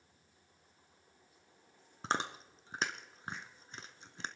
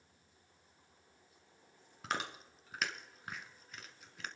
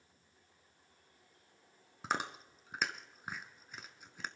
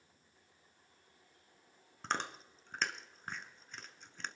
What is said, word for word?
(no speech)